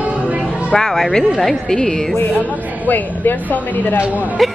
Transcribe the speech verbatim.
Wow, I really like these. Wait, I'm not, wait, there's so many that I want.